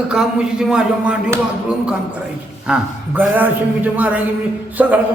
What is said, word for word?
काम म्हणजे ते माझ्या मांडीवर वाजवून काम करायचे. हां गळा अशी मी तर मारायची मी सगळं